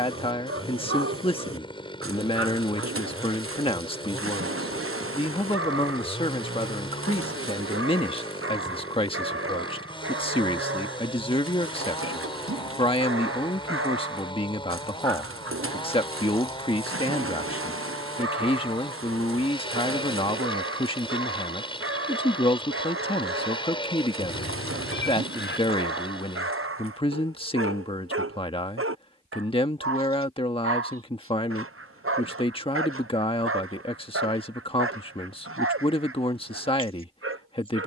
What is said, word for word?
satire and simplicity in the manner in which Miss Broom pronounced these words. The hubbub among the servants rather increased than diminished as this crisis approached. But seriously, I deserve your exception, for I am the only conversable being about the hall, except the old priest Androwson. And occasionally, when Louise tired of her novel and her cushions in the hammock, the two girls would play tennis or croquet together, Beth invariably winning. Imprisoned singing birds, replied I, condemned to wear out their lives in confinement, which they try to beguile by the exercise of accomplishments which would have adorned society had they